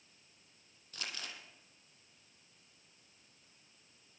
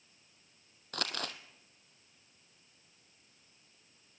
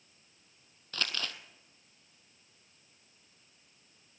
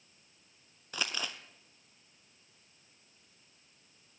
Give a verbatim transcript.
(no speech)